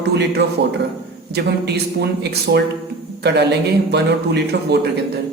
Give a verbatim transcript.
Two litre of water. जब हम tea spoon एक सॉल्ट का डालेंगे वन और टू लीटर ऑफ वाटर के अंदर,